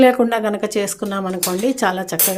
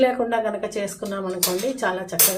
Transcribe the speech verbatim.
లేకుండా కనుక చేసుకున్నాం అనుకోండి చాలా చక్కగా